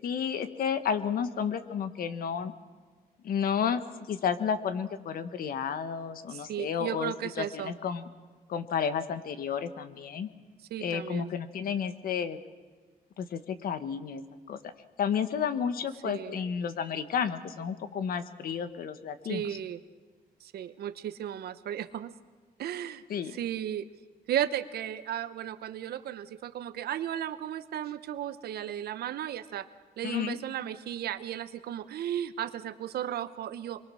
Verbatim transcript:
Sí, es que algunos hombres como que no no s quizás la forma en que fueron criados, o no Sí, sé, o yo o creo que es eso. situaciones con con parejas anteriores también, Sí, eh, como también. que no tienen ese, pues, ese cariño, esas cosas. También se da mucho, pues, Sí, en los americanos, que son un poco más fríos que los latinos. sí, sí, muchísimo más fríos. Sí, Sí, fíjate que, ah, bueno, cuando yo lo conocí fue como que: "Ay, hola, ¿cómo está? Mucho gusto". Ya le di la mano y hasta le di un ujú. beso en la mejilla, y él así como hasta se puso rojo, y yo